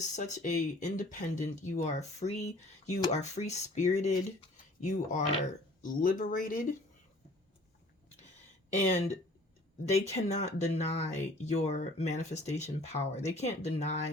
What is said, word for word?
such a independent, you are free, you are free spirited, you are liberated, and they cannot deny your manifestation power. They can't deny